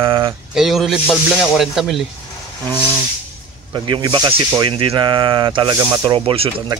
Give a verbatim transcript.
Uh, eh yung relief valve lang yan, forty mil eh. Um, pag yung iba kasi po, hindi na talaga ma-troubleshoot at